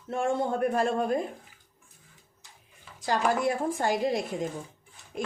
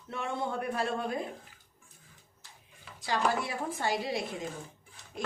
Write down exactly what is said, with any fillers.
নরমও হবে ভালোভাবে। চাপা দিয়ে এখন সাইডে রেখে দেব।